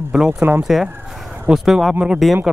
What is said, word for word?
blogs नाम से है, उस पर आप मेरे को डीएम कर